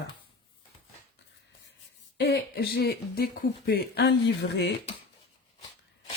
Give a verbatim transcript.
Et j'ai découpé un livret